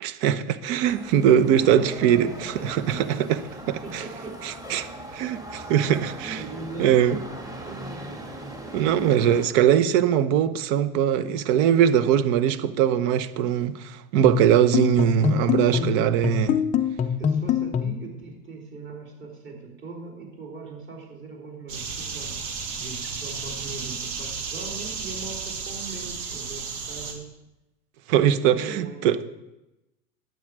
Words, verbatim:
do, do estado de espírito. É, não, mas eh, se calhar isso era uma boa opção para. Se calhar em vez de arroz de marisco optava mais por um, um bacalhauzinho à brás, se calhar é. Eu, se fosse a ti, eu tive-te a ensinar esta receita toda e tu agora já sabes fazer arroz de marisco. Pronto. Dizes que só cozinhas um pacote de óleo e a malta come menos. Pois está. Quer dizer, está-